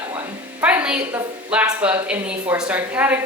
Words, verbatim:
One. Finally, the last book in the four-star category